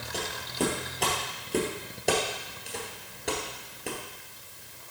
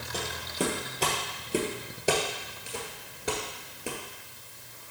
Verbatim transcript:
(no speech)